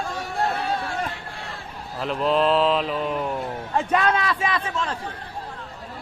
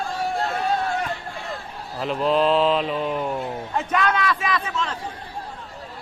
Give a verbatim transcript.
ভালো বল ও যা না আছে আছে বল আছে